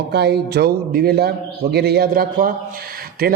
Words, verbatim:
મકાઈ, જવ, દિવેલા વગેરે યાદ રાખવા। તેના